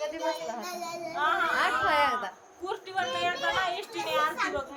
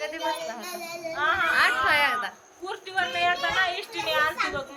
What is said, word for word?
कधी बसला होता? आठवा एकदा कुर्तीवर एकदा ना एसटीने आलती बघ.